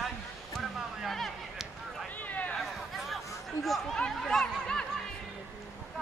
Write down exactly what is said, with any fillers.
What about